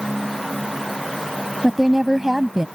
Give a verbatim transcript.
But there never had been.